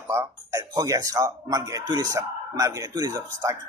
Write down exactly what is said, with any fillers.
Elle progressera malgré tous les, malgré tous les obstacles.